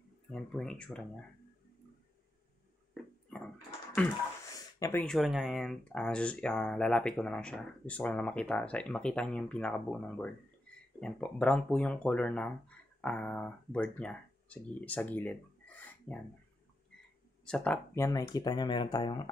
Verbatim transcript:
Yan po yung itsura niya. Yan. Yan po yung itsura niya, and uh, uh, lalapit ko na lang siya. Gusto ko na lang makita, makita niyo yung pinakabuo ng board. Yan po. Brown po yung color ng uh, board niya sa, sa gilid. Yan. Sa top, yan makikita niyo meron tayong